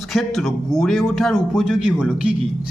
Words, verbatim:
ক্ষেত্র গড়ে ওঠার উপযোগী হলো কি কি